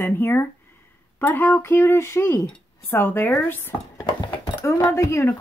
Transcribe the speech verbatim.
in here. But how cute is she? So there's Uma the unicorn.